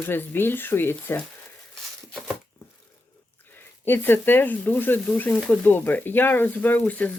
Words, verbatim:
вже збільшується. І це теж дуже-дуженько добре. Я розберуся з